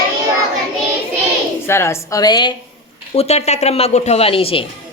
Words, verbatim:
સરસ. હવે ઉતરતા ક્રમમાં ગોઠવવાની છે.